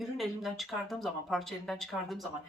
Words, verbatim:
ürün elimden çıkardığım zaman, parça elimden çıkardığım zaman